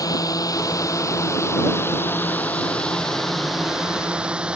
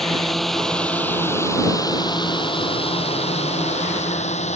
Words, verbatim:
(no speech)